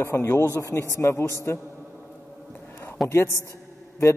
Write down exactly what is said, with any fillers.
von Josef nichts mehr wusste. Und jetzt